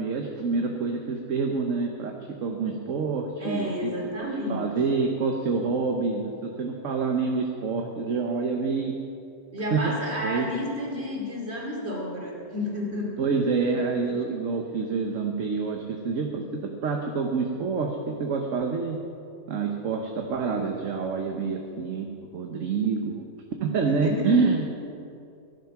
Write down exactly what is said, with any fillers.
E acho que a primeira coisa que eles perguntam, né? Pratica algum esporte? O É, que que você gosta de exatamente. fazer? Qual o seu hobby? Se você não falar nem no esporte, eles já olha meio. Já passa a Oi? lista de, de exames dobra. Pois é, aí eu, igual eu fiz o exame periódico esses dias, eu falei, você tá- pratica algum esporte? O que você gosta de fazer? Ah, esporte tá parado. Eles já olham meio assim, hein? Rodrigo, né?